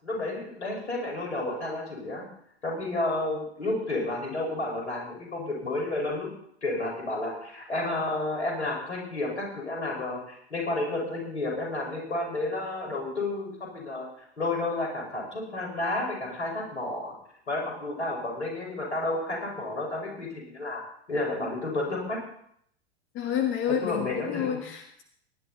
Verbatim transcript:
Lúc đấy đấy sếp lại lôi đầu bọn tao ra chửi á. Trong khi uh, lúc tuyển vào thì đâu có bảo là làm những cái công việc mới như vậy đâu. Lúc tuyển vào thì bảo là em uh, em làm doanh nghiệp các thứ, em làm uh, liên quan đến luật doanh nghiệp, em làm liên quan đến uh, đầu tư. Xong bây giờ lôi đâu ra cả sản xuất than đá với cả khai thác mỏ. Và mặc dù tao ở Quảng Ninh ấy, nhưng mà tao đâu khai thác mỏ đâu, tao biết quy trình để làm. Bây giờ lại bảo đi tư vấn trước mắt. Trời ơi mày ơi, Nói chung là bình mệt tĩnh lắm. thôi.